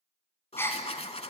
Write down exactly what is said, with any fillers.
(no speech)